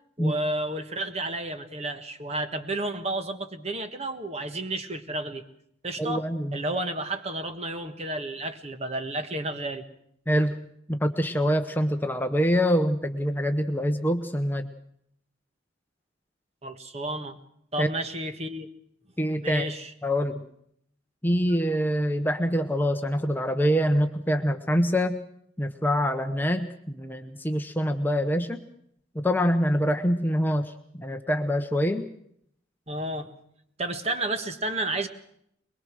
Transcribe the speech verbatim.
و- والفراخ دي عليا ما تقلقش، وهتبلهم بقى واظبط الدنيا كده، وعايزين نشوي الفراخ دي حلو قشطه، قوي. اللي هو نبقى حتى ضربنا يوم كده الاكل بدل الاكل هناك غالي. حلو، نحط الشوايه في شنطه العربيه وانت تجيب الحاجات دي في الايس بوكس ونودي. خلصانه، طب حلو. ماشي في. في ايه تاني؟ ماشي. هقول لك. في آه، يبقى احنا كده خلاص هناخد العربيه ننط فيها احنا الخمسه، نطلع على هناك، نسيب الشنط بقى يا باشا. وطبعا احنا هنبقى رايحين في النهار، هنرتاح بقى شويه. اه طب استنى بس استنى، انا عايز